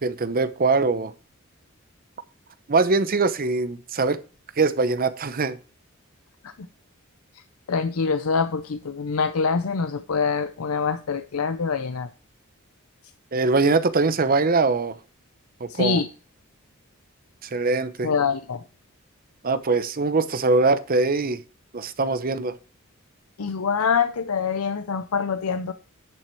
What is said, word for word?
entender cuál o más bien sigo sin saber qué es vallenato. Tranquilo, eso da poquito. En una clase no se puede dar una masterclass de vallenato. ¿El vallenato también se baila o, o cómo? Sí, se Excelente. baila. Ah, pues un gusto saludarte eh, y nos estamos viendo. Igual que te vaya bien, estamos parloteando.